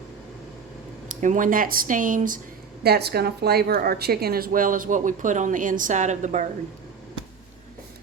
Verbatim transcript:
And when that steams, that's going to flavor our chicken as well as what we put on the inside of the bird.